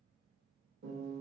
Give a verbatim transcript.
(no speech)